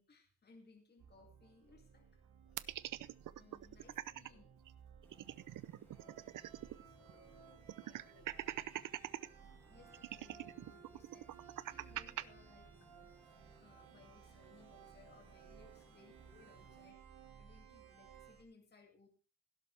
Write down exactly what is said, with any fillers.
and drinking coffee. It's like uh, nice feeling. Yes, uh, it's like feeling uh, like uh, while it's raining outside or while it's very cold outside, and we keep like sitting inside